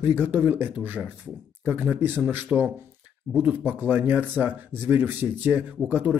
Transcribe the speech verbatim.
приготовил эту жертву. Как написано, что будут поклоняться зверю все те, у которых